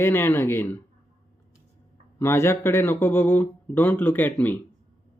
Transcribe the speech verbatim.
Again and again. माझ्याकडे नको बघू. Don't look at me.